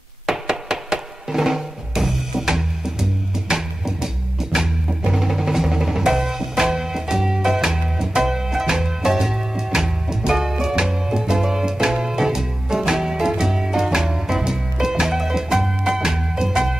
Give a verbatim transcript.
(no speech)